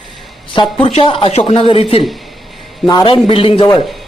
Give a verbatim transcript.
सातपूरच्या अशोकनगर येथील नारायण बिल्डिंगजवळ